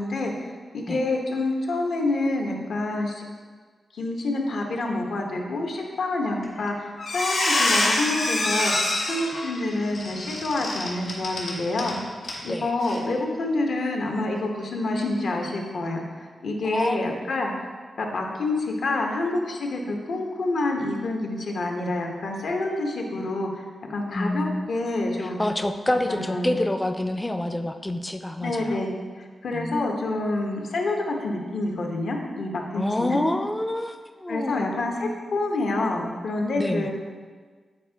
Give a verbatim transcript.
근데 네. 이게 좀 처음에는 약간 식 김치는 밥이랑 먹어야 되고 식빵은 약간 서양 푸드라고 한국에서 한국 분들은 잘 시도하지 않는 조합인데요. 네. 이거 외국 분들은 아마 이거 무슨 맛인지 아실 거예요. 이게 어. 약간 그러니까 막김치가 한국식의 그 쿰쿰한 익은 김치가 아니라 약간 샐러드식으로 약간 음. 가볍게 좀 아 젓갈이 좀 적게 약간 들어가기는 해요. 맞아요. 막김치가. 맞아요. 네네. 그래서 음. 좀 샐러드 같은 느낌이거든요, 이 막김치는. 그래서 약간 어. 새콤해요. 그런데 그 네.